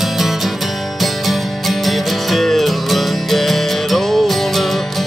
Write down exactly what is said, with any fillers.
(no speech)